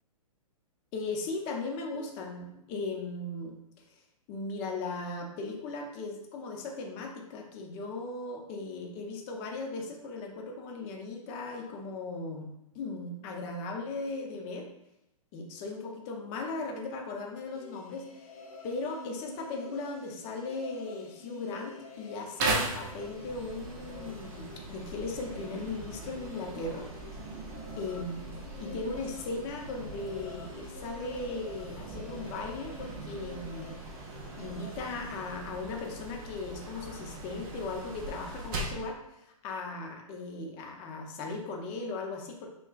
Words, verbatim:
Eh, sí, también me gustan. Em, mira, la película que es como de esa temática que yo eh, he visto varias veces porque la encuentro como livianita y como mm, agradable de, de ver. Eh, soy un poquito mala de repente para acordarme de los nombres, pero es esta película donde sale Hugh Grant y hace el papel de un, de que él es el primer ministro de Inglaterra. Eh, y tiene una escena donde él sale haciendo un baile porque invita a, a una persona que es como su asistente o algo que trabaja con ese lugar a, eh, a, a salir con él o algo así.